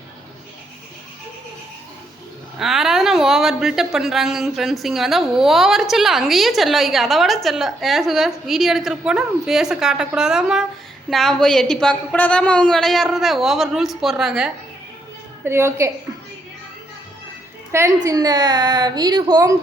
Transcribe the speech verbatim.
Aradhana over build up பண்ணுறாங்க friends. இங்கே வந்தால் ஓவர் செல்லம், அங்கேயே செல்லம், இங்கே அதை விட செல்லம். ஏ சுகாஸ் வீடியோ எடுக்கிறக்கு போனால் பேச காட்டக்கூடாதாம்மா, நான் போய் எட்டி பார்க்கக்கூடாதாம்மா, அவங்க விளையாடுறத ஓவர் ரூல்ஸ் போடுறாங்க. சரி ஓகே ஃப்ரெண்ட்ஸ், இந்த வீடு ஹோம்